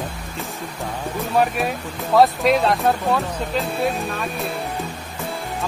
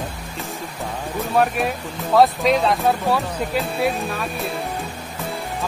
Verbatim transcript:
গুলমার্গে first phase আসার পর second phase না গিয়ে